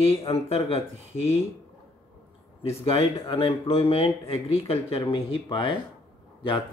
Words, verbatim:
अंतर्गत ही disguised unemployment agriculture में ही पाया जाता है।